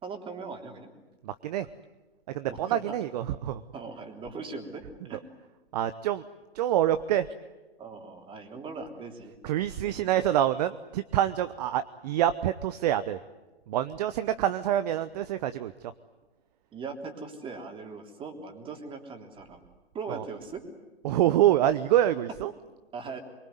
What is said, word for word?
산업혁명 아니야 그냥? 맞긴 해. 아니 근데 뻔하긴 해 이거. 어, 아니, 너무 쉬운데? 너, 아, 좀, 좀 어렵게. 어, 아 이런 걸로 안 되지. 그리스 신화에서 나오는 티탄족 아, 이아페토스의 아들. 먼저 생각하는 사람이라는 뜻을 가지고 있죠. 이아페토스의 아들로서 먼저 생각하는 사람. 프로메테우스? 어. 오, 아니 이걸 알고 있어? 아.